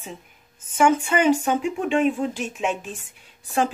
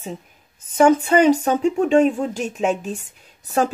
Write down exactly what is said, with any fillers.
Sometimes some people don't even do it like this. Some